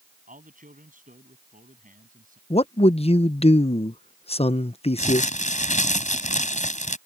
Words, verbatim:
All the children stood with folded hands and said, "What would you do, son Theseus?"